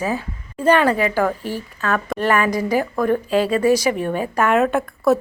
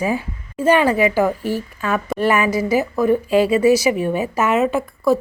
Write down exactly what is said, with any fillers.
ഇതാണ് കേട്ടോ ഈ ആപ്പിൾ ലാൻഡിൻ്റെ ഒരു ഏകദേശ വ്യൂവേ. താഴോട്ടൊക്കെ